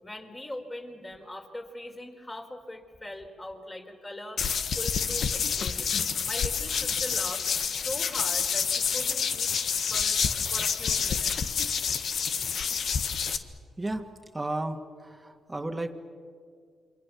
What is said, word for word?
When we opened them after freezing, half of it fell out like a colorful fruit explosion. My little sister laughed so hard that she couldn't eat for, for a few minutes. Yeah, uh, I would like